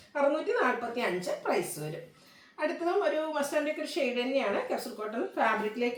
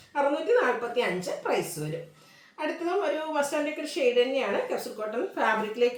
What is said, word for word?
അറുന്നൂറ്റി നാൽപ്പത്തി അഞ്ച് പ്രൈസ് വരും. അടുത്തതും ഒരു മസ്റ്റർഡിൻ്റെ ഒരു ഷെയ്ഡ് തന്നെയാണ്. കസർ കോട്ടൺ ഫാബ്രിക്കിലേക്ക്